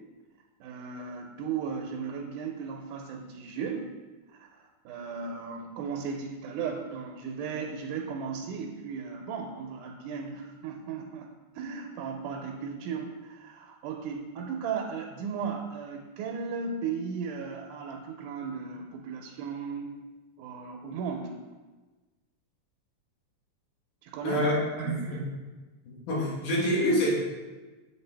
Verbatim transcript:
Euh, d'où euh, j'aimerais bien que l'on fasse un petit jeu, euh, comme on s'est dit tout à l'heure. Donc, je vais, je vais commencer et puis, euh, bon, on verra bien par rapport à ta culture. OK. En tout cas, euh, dis-moi, euh, quel pays euh, a la plus grande euh, population euh, au monde? Tu connais? Euh, bon, je dirais que c'est